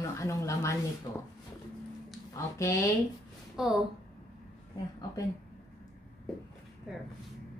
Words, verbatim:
Ano, anong laman nito? Okay? Oh. Okay, open. Here.